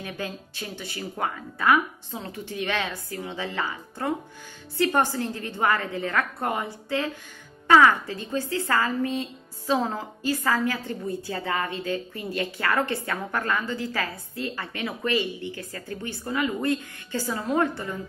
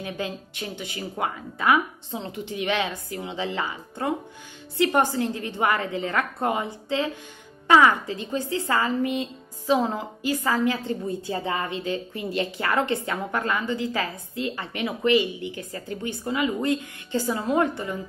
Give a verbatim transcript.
ne ben centocinquanta, sono tutti diversi uno dall'altro. Si possono individuare delle raccolte. Parte di questi salmi sono i salmi attribuiti a Davide, quindi è chiaro che stiamo parlando di testi, almeno quelli che si attribuiscono a lui, che sono molto lontani